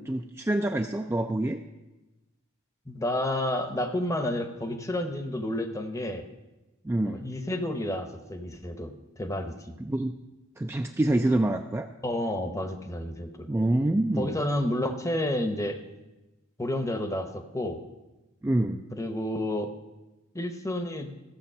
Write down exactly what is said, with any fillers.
좀 출연자가 있어? 너가 보기에? 나, 나뿐만 아니라 거기 출연진도 놀랬던 게, 어, 응. 이세돌이 나왔었어, 이세돌. 대박이지. 무슨 그 비트기사 이세돌 말하는 거야? 어, 바둑기사 이세돌. 음. 거기서는 물론 최, 이제, 고령자로 나왔었고, 응. 그리고 일 순위